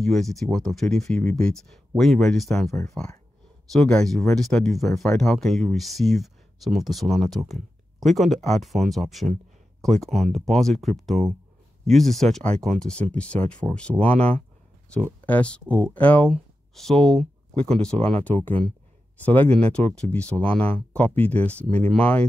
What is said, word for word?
U S D T worth of trading fee rebates when you register and verify. So guys, you registered, you verified. How can you receive some of the Solana token? Click on the add funds option, click on deposit crypto, use the search icon to simply search for Solana. So S O L, Sol, click on the Solana token, select the network to be Solana, copy this, minimize,